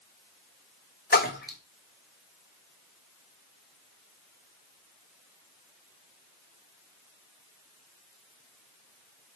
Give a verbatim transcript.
(no speech)